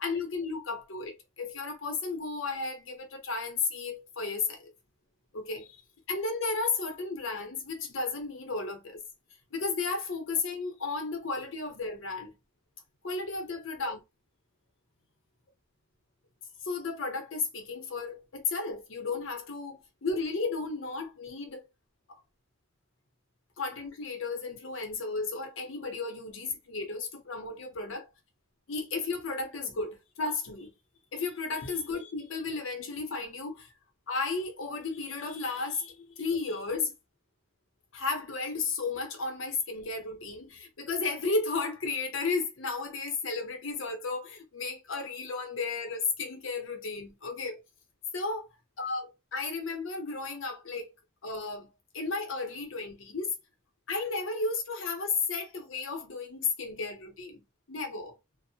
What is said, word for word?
and you can look up to it. If you're a person, go ahead, give it a try and see it for yourself. Okay. And then there are certain brands which doesn't need all of this because they are focusing on the quality of their brand, quality of their product. So the product is speaking for itself. You don't have to, you really do not need content creators, influencers, or anybody or U G C creators to promote your product. E- If your product is good, trust me. If your product is good, people will eventually find you. I, over the period of last three years, have dwelled so much on my skincare routine because every thought creator is nowadays celebrities also make a reel on their skincare routine. Okay, so uh, I remember growing up like uh, in my early twenties, I never used to have a set way of doing skincare routine. Never.